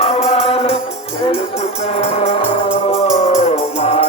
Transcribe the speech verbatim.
తెలుసుకో